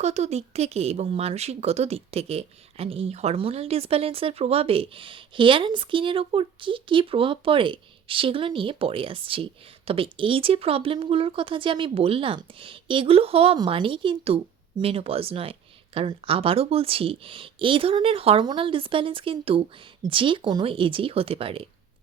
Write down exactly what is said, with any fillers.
শারীরিকগত দিক থেকে এবং মানসিকগত দিক থেকে। অ্যান্ড এই হরমোনাল ডিসব্যালেন্সের প্রভাবে হেয়ার অ্যান্ড স্কিনের ওপর কী কী প্রভাব পড়ে সেগুলো নিয়ে পরে আসছি। তবে এই যে প্রবলেমগুলোর কথা যে আমি বললাম, এগুলো হওয়া মানেই কিন্তু মেনোপজ নয়। কারণ আবারও বলছি, এই ধরনের হরমোনাল ডিসব্যালেন্স কিন্তু যে কোনো এজেই হতে পারে।